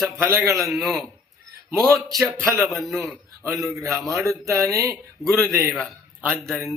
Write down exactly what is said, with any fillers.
ಫಲಗಳನ್ನು, ಮೋಕ್ಷ ಫಲವನ್ನು ಅನುಗ್ರಹ ಮಾಡುತ್ತಾನೆ ಗುರುದೇವ. ಆದ್ದರಿಂದ